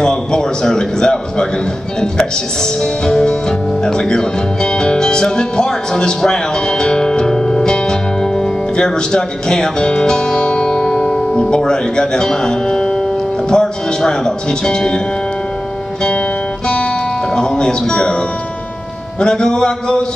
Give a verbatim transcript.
Long chorus earlier because that was fucking infectious. That was a good one. So the parts on this round, if you're ever stuck at camp and you're bored out of your goddamn mind, the parts of this round I'll teach them to you, but only as we go. When I go, I go